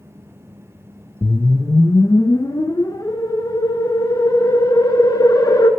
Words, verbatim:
(no speech)